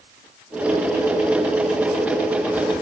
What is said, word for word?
(no speech)